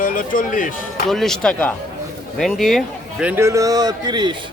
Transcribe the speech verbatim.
হলো চল্লিশ চল্লিশ টাকা। ভেন্ডি ভেন্ডি হলো তিরিশ